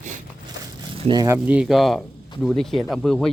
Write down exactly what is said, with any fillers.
นี่ครับนี่ก็อยู่ในเขตอำเภอห้วย